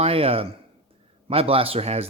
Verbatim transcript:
My uh, my blaster has